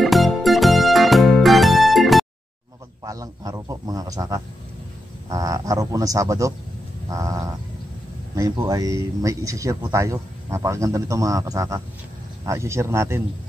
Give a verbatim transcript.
Mapagpalang araw po mga kasaka. Uh, araw po ng Sabado. Uh, ngayon po ay may i-share po tayo. Napakaganda nito mga kasaka. Uh, i-share natin